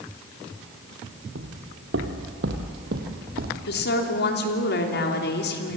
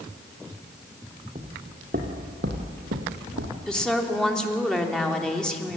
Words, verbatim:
To serve one's ruler nowadays, he